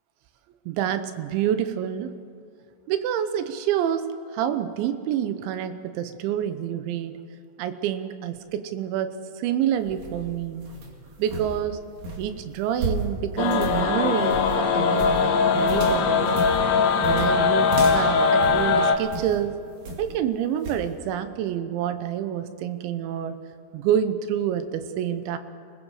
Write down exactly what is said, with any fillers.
That's beautiful because it shows how deeply you connect with the stories you read. I think uh, sketching works similarly for me because each drawing becomes a memory of the moment of creativity. When I look back at old sketches, I can remember exactly what I was thinking or going through at the same time.